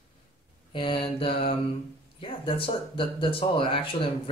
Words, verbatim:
And um, yeah, that's it. That, that's all. Actually, I'm